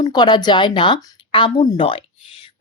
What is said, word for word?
করা যায় না এমন নয়।